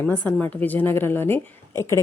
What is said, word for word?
Famous అన్నమాట విజయనగరంలోని. ఇక్కడ